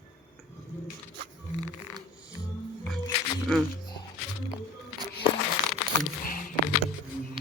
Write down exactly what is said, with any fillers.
Mm.